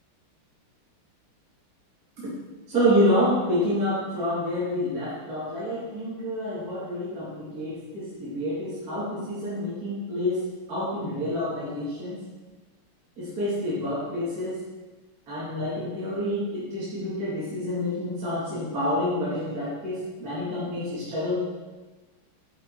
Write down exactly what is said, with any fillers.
So, you know, picking up from where we left off, like I think uh, what really complicates this debate is how decision making plays out in real organizations, especially workplaces. And like in theory, di- distributed decision making sounds empowering, but in practice, many companies struggle